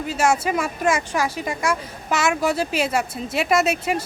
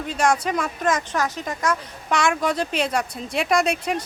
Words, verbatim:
সুবিধা আছে, মাত্র একশো আশি টাকা পার গজে পেয়ে যাচ্ছেন। যেটা দেখছেন